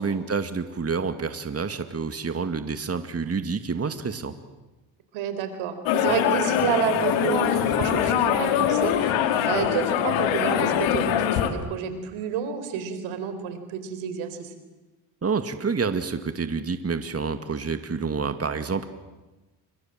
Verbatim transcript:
Une tache de couleur en personnage, ça peut aussi rendre le dessin plus ludique et moins stressant. Ouais, d'accord. C'est vrai que dessiner à la main, franchement, j'ai jamais pensé. Heu, toi, tu crois qu'on peut vraiment se mettre sur des projets plus longs ou c'est juste vraiment pour les petits exercices? Non, tu peux garder ce côté ludique même sur un projet plus long, hein. Par exemple,